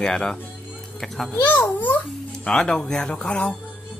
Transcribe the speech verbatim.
Gà đâu? Cắt hết. Ở đâu? Gà đâu có đâu?